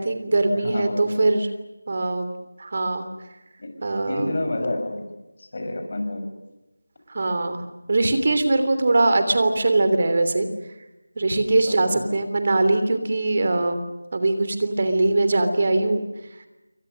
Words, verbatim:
Think गर्मी है तो हाँ फिर आ, हाँ इन अ, दिनों मजा आता है, सही रहेगा फन रहेगा। हाँ ऋषिकेश मेरे को थोड़ा अच्छा ऑप्शन लग रहा है वैसे। ऋषिकेश जा ओके। सकते हैं, मनाली क्योंकि अ, अभी कुछ दिन पहले ही मैं जाके आई हूँ।